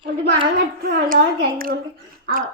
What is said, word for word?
ഒരു മാങ്ങ കഴിയുന്നുണ്ട്